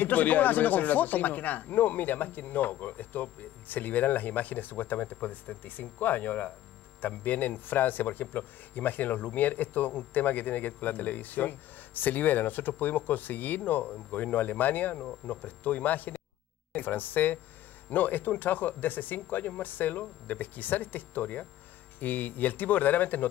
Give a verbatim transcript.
Entonces, ¿cómo lo hacen con fotos más que nada? No, mira, más que no. Esto se liberan las imágenes supuestamente después de setenta y cinco años. Ahora, también en Francia, por ejemplo, imágenes de los Lumière, esto es un tema que tiene que ver con la televisión, sí. se libera. Nosotros pudimos conseguir, no, el gobierno de Alemania no, nos prestó imágenes en francés. No, esto es un trabajo de hace cinco años, Marcelo, de pesquisar esta historia, y, y el tipo verdaderamente es notable.